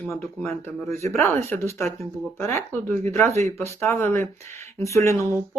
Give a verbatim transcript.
всіма документами розібралися, достатньо було перекладу, відразу їй поставили інсулінову